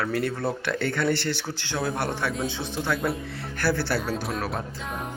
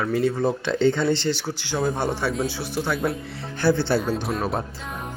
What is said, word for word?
আর mini ব্লগটা এখানেই শেষ করছি। সবাই ভালো থাকবেন, সুস্থ থাকবেন, হ্যাপি থাকবেন। ধন্যবাদ।